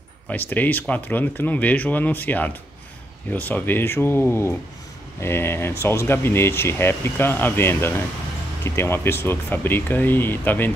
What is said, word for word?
Faz três, quatro anos que eu não vejo anunciado. Eu só vejo é, só os gabinetes réplica à venda, né? Que tem uma pessoa que fabrica e está vendendo.